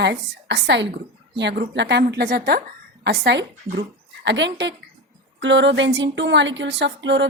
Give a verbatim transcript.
As acyl group. या ग्रुपला काय म्हटलं जातं? Acyl group. Again take क्लोरोबेन्झीन, two molecules of chloro